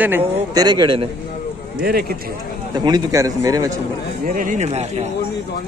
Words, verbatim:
ने तेरे केड़े ने मेरे किथे ते हुणी तू कह रहे मेरे बच्चे मेरे नहीं ने मैं